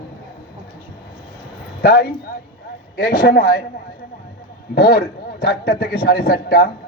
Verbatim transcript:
তাই এই সময় ভোর চারটা থেকে সাড়ে চারটা